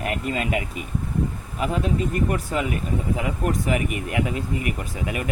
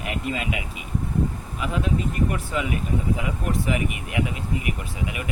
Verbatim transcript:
demand আর কি, অথবা তুমি বিক্রি করছো, যারা করছো আর কি এত বেশি বিক্রি করছো, তাহলে ওটা